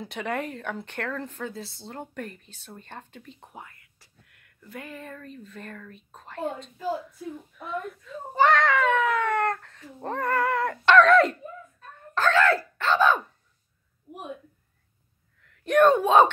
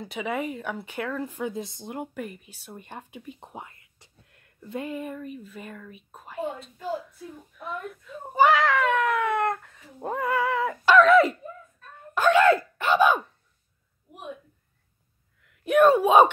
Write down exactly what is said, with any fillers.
Today, I'm caring for this little baby, so we have to be quiet. Very, very quiet. I got to Wah! Wah! Artie! Artie! How about? What? You woke